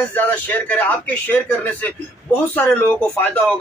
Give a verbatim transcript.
ज्यादा शेयर करें। आपके शेयर करने से बहुत सारे लोगों को फायदा होगा।